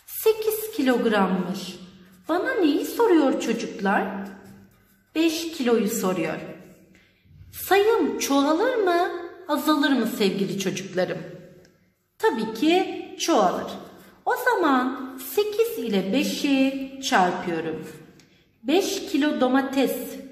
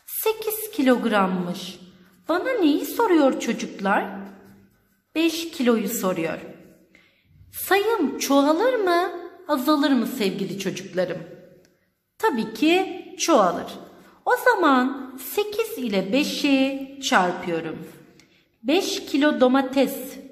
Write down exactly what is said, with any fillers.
sekiz kilogrammış. Bana neyi soruyor çocuklar? beş kiloyu soruyor. Sayım çoğalır mı, azalır mı sevgili çocuklarım? Tabii ki çoğalır. O zaman sekiz ile beşi çarpıyorum. beş kilo domates